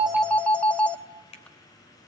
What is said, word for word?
(no speech)